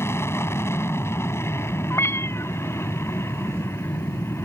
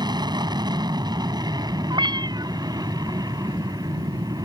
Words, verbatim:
(no speech)